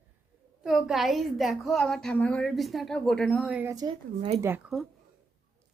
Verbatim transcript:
তো গাইস দেখো আমার ঠাম্মার ঘরের বিছনাটা গোটানো হয়ে গেছে, তোমরাই দেখো।